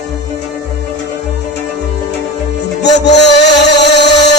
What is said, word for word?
Bobo